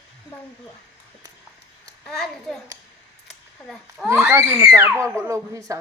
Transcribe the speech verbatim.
bằng đũa à được chưa? Mình có gì mà chả bỏ bộ lông khi sao